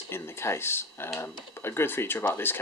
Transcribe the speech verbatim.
in the case. Um, a good feature about this case